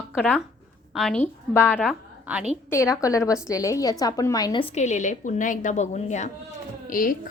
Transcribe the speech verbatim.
अकरा आणि बारा आणि तेरा कलर बसलेले. याचा आपण मायनस केलेले पुन्हा एकदा बघून घ्या. एक